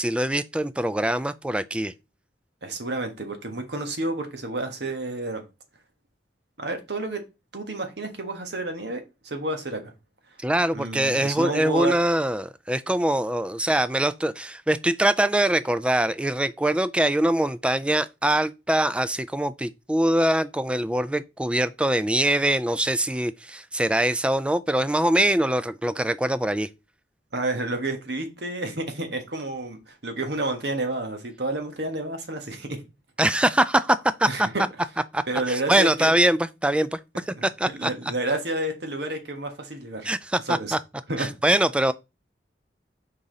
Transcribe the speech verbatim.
Sí lo he visto en programas por aquí. Eh, seguramente, porque es muy conocido, porque se puede hacer... A ver, todo lo que tú te imaginas que puedes hacer en la nieve, se puede hacer acá. Claro, porque Mm, es, un- es snowboard, una, es como, o sea, me lo estoy, me estoy tratando de recordar y recuerdo que hay una montaña alta, así como picuda, con el borde cubierto de nieve, no sé si será esa o no, pero es más o menos lo, lo que recuerdo por allí. a ver, lo que describiste es como lo que es una montaña nevada, así, todas las montañas nevadas son así. Pero la gracia Bueno, es está que bien, pues, está bien, pues. la, la gracia de este lugar es que es más fácil llegar, solo eso. Bueno, pero